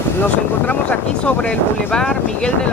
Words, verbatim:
Nos encontramos aquí sobre el Boulevard Miguel de la